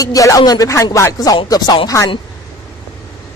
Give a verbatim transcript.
เดี๋ยวเราเอาเงินไปพันกว่าบาทสองเกือบสองพัน